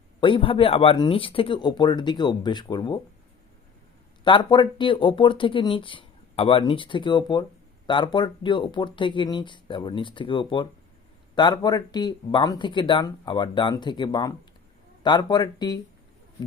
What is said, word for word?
ওইভাবে আবার নিচ থেকে ওপরের দিকে অভ্যেস করব। তারপরেরটি ওপর থেকে নিচ, আবার নিচ থেকে ওপর, তারপরেরটি ওপর থেকে নিচ, তারপর নিচ থেকে ওপর, তারপরেরটি বাম থেকে ডান, আবার ডান থেকে বাম, তারপরেরটি